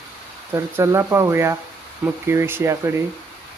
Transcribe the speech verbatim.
तर चला पाहूया मुख्य विषयाकडे.